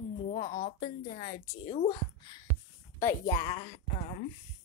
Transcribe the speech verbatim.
more often than I do. But yeah, um